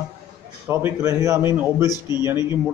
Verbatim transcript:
topic रहेगा main obesity यानी कि